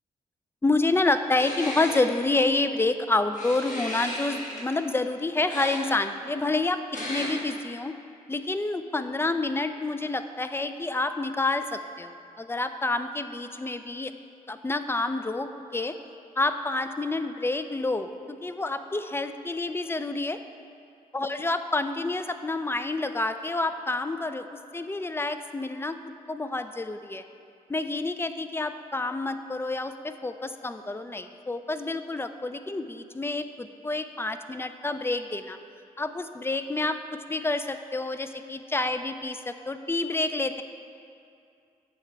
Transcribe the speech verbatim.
मुझे ना लगता है कि बहुत ज़रूरी है ये ब्रेक आउटडोर होना जो मतलब ज़रूरी है हर इंसान के लिए, भले ही आप कितने भी बिज़ी हों, लेकिन पंद्रह मिनट मुझे लगता है कि आप निकाल सकते हो। अगर आप काम के बीच में भी अपना काम रोक के आप पाँच मिनट ब्रेक लो, क्योंकि वो आपकी हेल्थ के लिए भी ज़रूरी है और जो आप कंटिन्यूअस अपना माइंड लगा के वो आप काम कर रहे हो, उससे भी रिलैक्स मिलना खुद को बहुत ज़रूरी है। मैं ये नहीं कहती कि आप काम मत करो या उस पे फ़ोकस कम करो, नहीं, फ़ोकस बिल्कुल रखो लेकिन बीच में एक खुद को एक पाँच मिनट का ब्रेक देना। अब उस ब्रेक में आप कुछ भी कर सकते हो, जैसे कि चाय भी पी सकते हो, टी ब्रेक लेते हैं